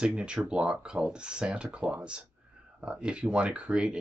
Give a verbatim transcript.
signature block called Santa Claus. Uh, if you want to create